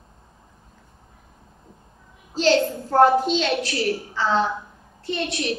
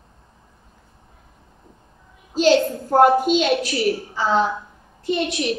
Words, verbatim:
Yes, for th, uh, th